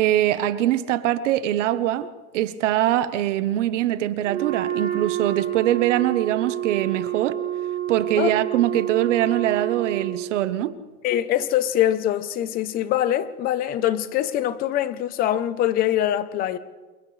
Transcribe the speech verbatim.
Eh, aquí en esta parte el agua está eh, muy bien de temperatura, incluso después del verano digamos que mejor, porque ya como que todo el verano le ha dado el sol, ¿no? Sí, esto es cierto, sí, sí, sí, vale, vale. Entonces, ¿crees que en octubre incluso aún podría ir a la playa?